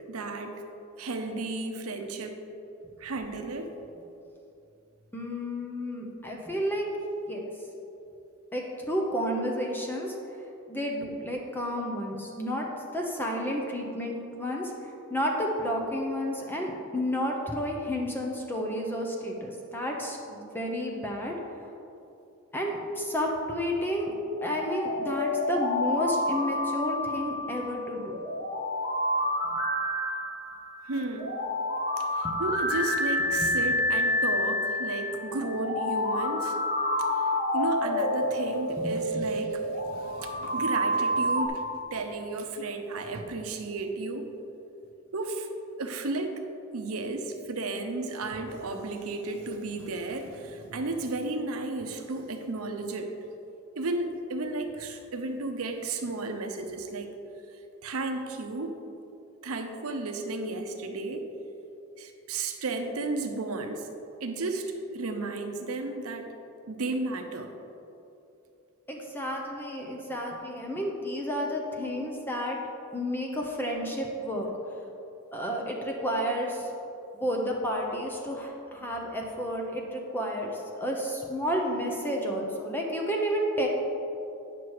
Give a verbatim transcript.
that healthy friendship handle it? Mm, I feel like yes. Like through conversations, they do, like calm ones, not the silent treatment ones, not the blocking ones, and not throwing hints on stories or status. That's very bad. And subtweeting, I mean, that's the most immature thing ever to do. Hmm. No, just like sit and talk like grown humans. You know, another thing is like gratitude, telling your friend, I appreciate you. If, if like, yes, friends aren't obligated to be there, and it's very nice to acknowledge it. Even, even like, s- even to get small messages like, thank you, thank for listening yesterday, strengthens bonds. It just reminds them that they matter. Exactly, exactly. I mean, these are the things that make a friendship work. Uh, it requires both the parties to h- have effort. It requires a small message also. Like you can even